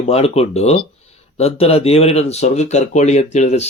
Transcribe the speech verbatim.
ಮಾಡಿಕೊಂಡು ನಂತರ ದೇವರೇ ನನ್ನ ಸ್ವರ್ಗಕ್ಕೆ ಕರ್ಕೊಳ್ಳಿ ಅಂತ ಹೇಳಿದ್ರೆ